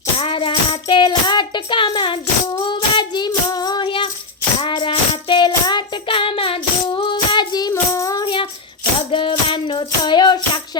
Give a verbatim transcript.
તારા તે લટકામાં ધ્રુવાજી મોહ્યા, તારા તે લટકામાં ધ્રુવાજી મોહ્યા, ભગવાનનો થયો સાક્ષાત